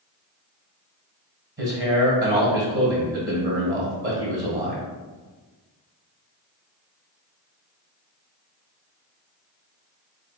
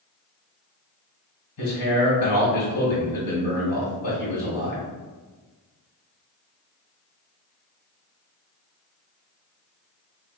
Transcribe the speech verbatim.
His hair and all of his clothing had been burned off, but he was alive.